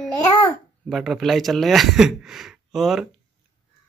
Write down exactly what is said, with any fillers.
butterfly चल रहे हैं और